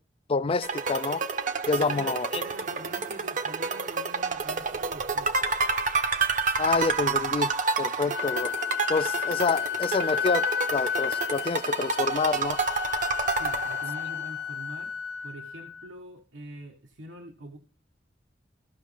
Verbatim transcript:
domestica, ¿no? Que es la mono. Ah, ya te entendí. Perfecto, bro. Entonces, esa, esa energía la, la tienes que transformar, ¿no? Sí, la tienes que transformar. Por ejemplo, eh, si uno